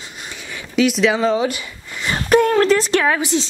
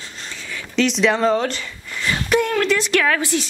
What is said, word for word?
These to download. Playing with this guy was he